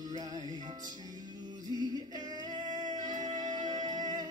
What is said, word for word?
right to the end.